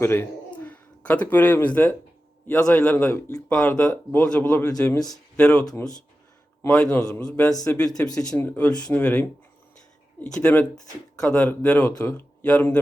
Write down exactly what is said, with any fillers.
böreği. Katık böreğimizde yaz aylarında, ilkbaharda bolca bulabileceğimiz dereotumuz, maydanozumuz. Ben size bir tepsi için ölçüsünü vereyim. iki demet kadar dereotu, yarım demet